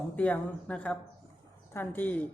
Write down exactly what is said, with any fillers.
ของเตียงนะครับท่านที่